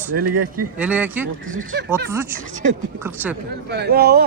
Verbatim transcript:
elli iki. elli iki. otuz üç. otuz üç. kırk cephe.